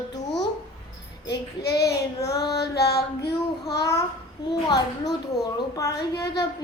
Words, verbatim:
તું એટલે ન લાગ્યું હા હું આટલું થોડું પાણી